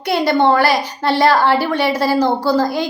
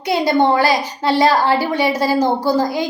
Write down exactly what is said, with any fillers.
ഒക്കെ എൻ്റെ മോളെ നല്ല അടിപൊളിയായിട്ട് തന്നെ നോക്കുന്നു.